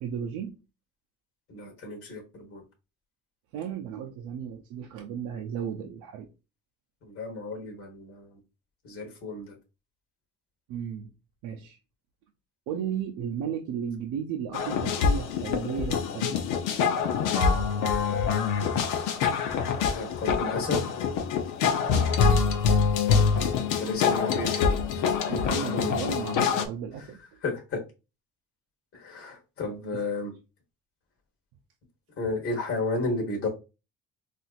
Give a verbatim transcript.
هيدروجين. لا تاني أكسيد الكربون. فعلا ده أنا قلت ثاني أكسيد الكربون ده هيزود الحريق. لا ما هو اللي يبقى زي الفوم ده. امم ماشي. قول لي الملك الإنجليزي اللي أصلا طب ايه الحيوان اللي بيدق